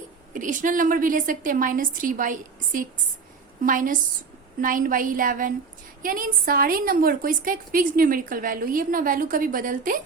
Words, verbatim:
rational number भी ले सकते हैं, minus three by six, minus nine by eleven, यानी इन सारे नंबर को इसका एक फिक्स न्यूमेरिकल वैल्यू, ये अपना वैल्यू कभी बदलते